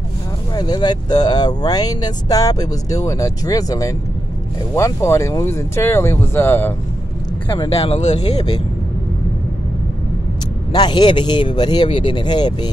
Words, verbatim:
All right, let's let the uh, rain then stop. It was doing a drizzling. At one point, when we was in Terrell, it was uh, coming down a little heavy. Not heavy, heavy, but heavier than it had been.